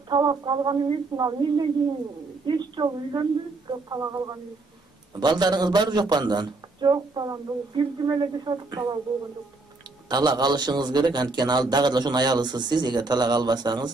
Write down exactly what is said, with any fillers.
талап калган эмесмин, ал менден кийин беш жолу үйлөндүк, бирок талак алган эмесмин. Балдарыңыз барбы жокпу андан? Жок, балам, бул бирдим эле жашадык, талак болгон жок. Талак алышыңыз керек, анткени ал дагы да ошонун аялысыз сиз, эгер талак албасаңыз